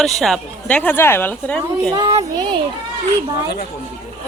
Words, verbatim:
সাপ দেখা যায় ভালো করে